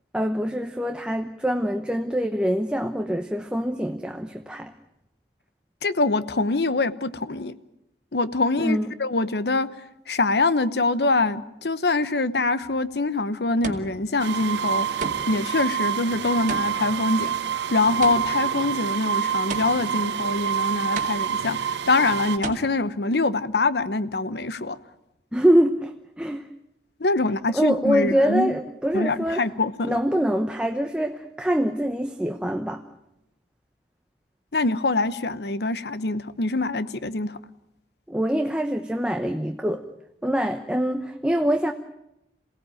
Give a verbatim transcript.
而不是说它专门针对人像或者是风景这样去拍。这个我同意，我也不同意。我同意是，嗯我觉得啥样的焦段，就算是大家说经常说的那种人像镜头，也确实就是都能拿来拍风景。然后拍风景的那种长焦的镜头也能拿来拍人像。当然了，你要是那种什么六百、八百，那你当我没说。那种拿去我我怼觉得人不是有点太过分了。说能不能拍，就是看你自己喜欢吧。那你后来选了一个啥镜头？你是买了几个镜头啊？我一开始只买了一个，我买嗯，因为我想